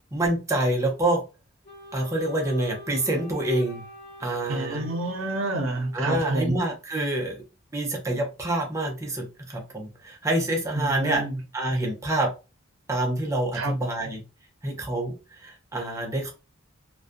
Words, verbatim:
มั่นใจ แล้วก็ อ่า เขาเรียกว่ายังไงอะ พรีเซนต์ตัวเอง อ่า อา อา ครับผให้ม มาก คือมีศักยภาพมากที่สุดนะครับผม ให้ อืCSR เนี่ย ม อ่า เห็นภาพตามที่เราอครธับ บายให้เขา อ่า ได้ ข